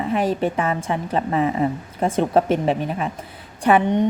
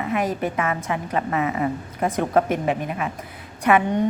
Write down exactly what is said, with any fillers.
ให้ไปตามฉันกลับมาอ่าก็สรุปก็เป็นแบบนี้นะคะฉัน